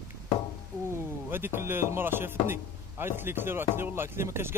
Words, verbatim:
وهذيك المراه شافتني عيطت لي قالت لي راه قالت لي والله قالت لي ما كاش